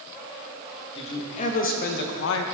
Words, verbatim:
Did you ever spend a quiet